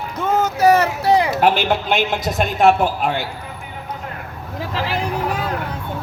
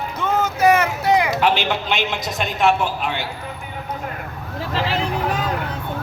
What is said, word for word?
Duterte! Ah, may, may magsasalita po. Alright.